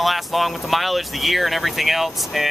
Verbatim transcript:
last long with the mileage, the year, and everything else. And